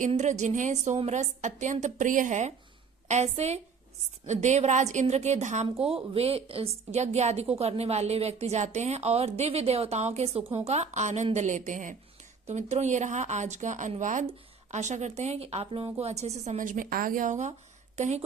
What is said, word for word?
इंद्र जिन्हें सोमरस अत्यंत प्रिय है, ऐसे देवराज इंद्र के धाम को वे यज्ञ आदि को करने वाले व्यक्ति जाते हैं और दिव्य देवताओं के सुखों का आनंद लेते हैं। तो मित्रों, ये रहा आज का अनुवाद। आशा करते हैं कि आप लोगों को अच्छे से समझ में आ गया होगा। कहीं